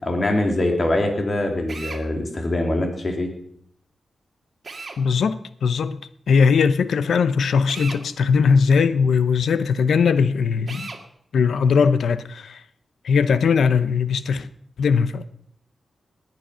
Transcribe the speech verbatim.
او نعمل زي توعية كده بال- بالاستخدام، ولا انت شايف ايه؟ بالظبط بالظبط، هي هي الفكرة فعلا في الشخص، انت بتستخدمها ازاي و- وازاي بتتجنب ال- ال- الأضرار بتاعتها. هي بتعتمد على اللي بيستخدمها فعلا.